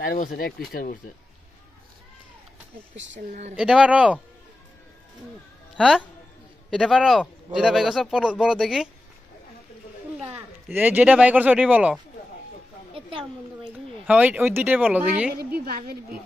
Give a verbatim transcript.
চার বছর এক পৃষ্ঠার পড়ছে এক পৃষ্ঠার না এটা পারো হ্যাঁ এটা পারো যেটা ভাই করছো বলো দেখি কোনটা এই যেটা ভাই করছো ওটাই বলো এটা মন্দ ভাই দিই হ্যাঁ ওই ওই দুইটাই বলো দেখি বিভাগের